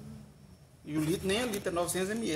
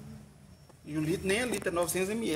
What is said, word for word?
E o litro nem é litro, é novecentos mililitros.